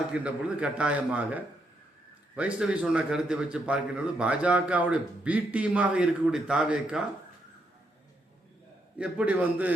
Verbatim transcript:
பார்க்கின்ற பொழுது கட்டாயமாக வைஷ்ணவி சொன்ன கருத்தை வச்சு பார்க்கின்ற பொழுது பாஜகவுடைய பி டீமாக இருக்கக்கூடிய தாவேகா எப்படி வந்து